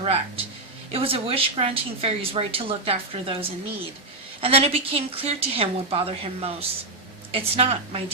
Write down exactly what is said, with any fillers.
correct. It was a wish-granting fairy's right to look after those in need. And then it became clear to him what bothered him most. It's not, my